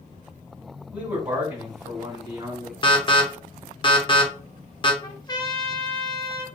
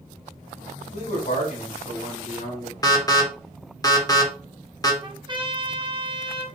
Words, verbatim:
We were bargaining for one beyond the